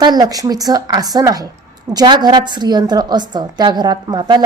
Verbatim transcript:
माता लक्ष्मीचं आसन आहे. ज्या घरात श्रीयंत्र असतं त्या घरात माता